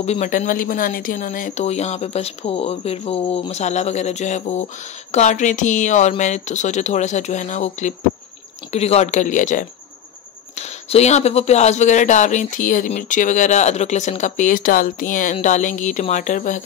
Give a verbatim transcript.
वो भी मटन वाली बनानी थी उन्होंने, तो यहाँ पे बस फिर वो मसाला वगैरह जो है वो काट रही थी और मैंने तो सोचा थोड़ा सा जो है ना वो क्लिप रिकॉर्ड कर लिया जाए। सो so, यहाँ पे वो प्याज वगैरह डाल रही थी, हरी मिर्ची वगैरह, अदरक लहसुन का पेस्ट डालती हैं डालेंगी, टमाटर